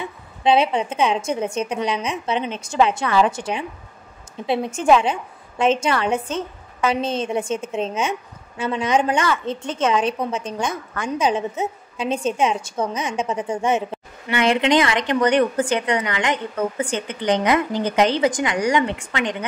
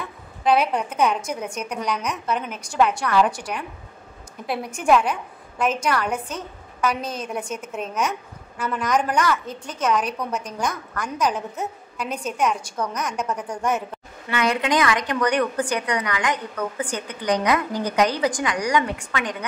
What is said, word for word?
ரவை பதத்துக்கு அரைச்சி இதில் சேர்த்துடலாங்க. பாருங்கள், நெக்ஸ்ட் பேட்சும் அரைச்சிட்டேன். இப்போ மிக்ஸி ஜாரை லைட்டாக அலசி தண்ணி இதில் சேர்த்துக்கிறேங்க. நம்ம நார்மலாக இட்லிக்கு அரைப்போம் பார்த்தீங்களா, அந்த அளவுக்கு தண்ணி சேர்த்து அரைச்சிக்கோங்க. அந்த பதத்தில் தான் இருக்கும். நான் ஏற்கனவே அரைக்கும் போதே உப்பு சேர்த்ததுனால இப்போ உப்பு சேர்த்துக்கலைங்க. நீங்கள் கை வச்சு நல்லா மிக்ஸ் பண்ணிடுங்க.